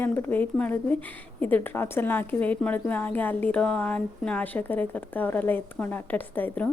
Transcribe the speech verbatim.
ಅಂದ್ಬಿಟ್ಟು ವೆಯ್ಟ್ ಮಾಡಿದ್ವಿ. ಇದು ಡ್ರಾಪ್ಸ್ ಎಲ್ಲ ಹಾಕಿ ವೆಯ್ಟ್ ಮಾಡಿದ್ವಿ. ಹಾಗೆ ಅಲ್ಲಿರೋ ಆಂಟ್ ಆಶಾ ಕಾರ್ಯಕರ್ತ ಅವರೆಲ್ಲ ಎತ್ಕೊಂಡು ಆಟಾಡಿಸ್ತಾಯಿದ್ರು.